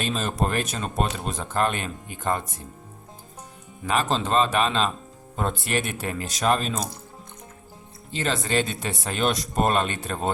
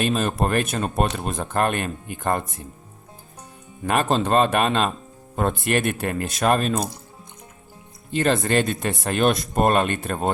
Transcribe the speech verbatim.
imaju povećanu potrebu za kalijem i kalcijem. Nakon dva dana procijedite mješavinu i razredite sa još pola litre vode.